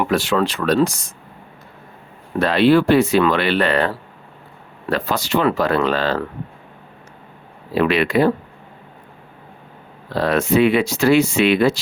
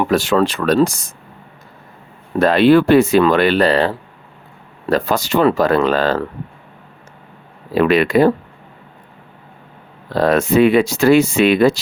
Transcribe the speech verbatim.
Plus one students, இந்த IUPSC முறையில் இந்த ஃபஸ்ட் ஒன் பாருங்களேன் எப்படி இருக்குது. CH three CH